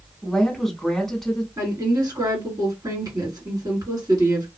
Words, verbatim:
Land was granted to the an indescribable frankness and simplicity of